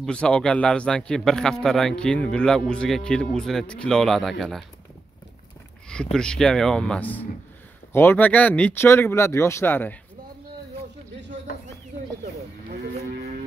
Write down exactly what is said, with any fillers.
Bu savganlaringizdan keyin bir haftadan keyin bular o'ziga kelib o'zini tikla oladi akalar. Shu turishga ham yomon emas. G'olib aka necha oylik bo'ladi yoshlari? Ularning yoshi besh oydan sakkiz oygacha bor.